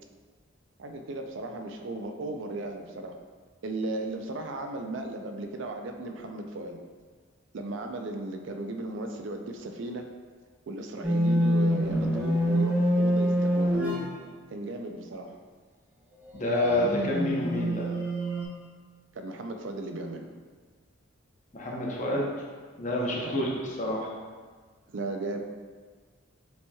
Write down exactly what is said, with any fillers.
حاجه كده بصراحه مش اوفر اوفر يعني بصراحه. اللي اللي بصراحه عمل مقلب قبل كده وعجبني محمد فؤاد، لما عمل اللي كانوا يجيب الممثل يوديه في سفينه والاسرائيليين يقتلوه ويروحوا في اوضه يستقبلوه، كان جامد بصراحه. ده ده كان مين ومين ده؟ كان محمد فؤاد اللي بيعمله. محمد فؤاد؟ لا ما شفتوش الصراحة. لا جامد.